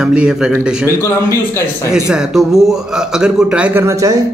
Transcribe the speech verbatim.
Family है fragmentation, बिल्कुल हम भी उसका हिस्सा है। हिस्सा है तो वो अगर कोई ट्राई करना चाहे